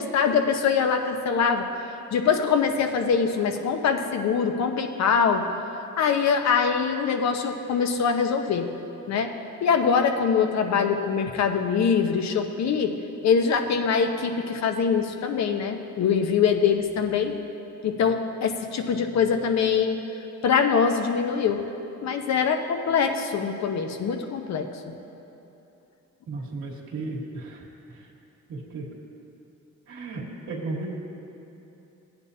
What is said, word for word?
estado e a pessoa ia lá e cancelava. Depois que eu comecei a fazer isso, mas com o PagSeguro, com o PayPal, aí, aí o negócio começou a resolver, né? E agora, como eu trabalho com Mercado Livre, Shopee, eles já têm lá a equipe que fazem isso também, né? O envio é deles também. Então, esse tipo de coisa também, para nós, diminuiu. Mas era complexo no começo, muito complexo. Nossa, mas que... É complicado.